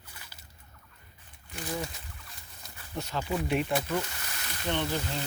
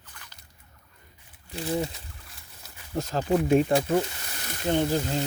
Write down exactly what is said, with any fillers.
তবে সাপোর্ট দিই, তারপর কেন ওদের ভেঙে